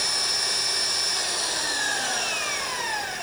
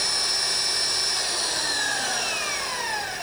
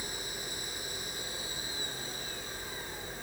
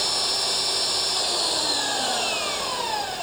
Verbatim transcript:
(no speech)